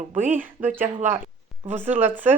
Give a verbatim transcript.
дотягла, возила це